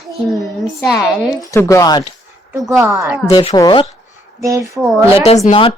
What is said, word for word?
himself to God. To God. Therefore, therefore, let us not